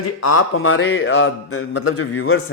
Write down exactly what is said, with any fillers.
जी आप हमारे आ, मतलब जो व्यूवर्स